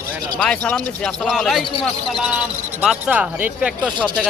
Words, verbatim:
ভাই সালাম দিছি। আসসালামু আলাইকুম। ওয়ালাইকুম আসসালাম। বাচ্চা রেড প্যাক তো সব দেখা